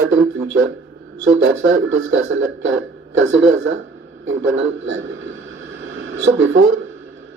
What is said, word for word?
in future. So that's why it is considered as an internal liability. So before